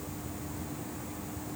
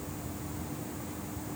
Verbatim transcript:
(no speech)